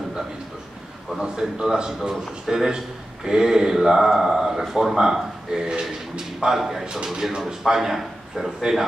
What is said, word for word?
ayuntamientos. Conocen todas y todos ustedes que la reforma eh, municipal que ha hecho el Gobierno de España cercena